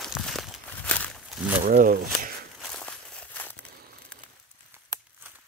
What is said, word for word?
morels.